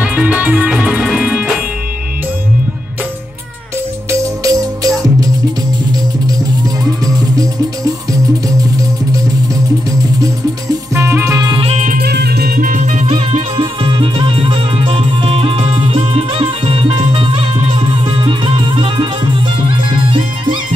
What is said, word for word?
(no speech)